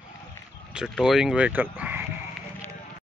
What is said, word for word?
It's a towing vehicle.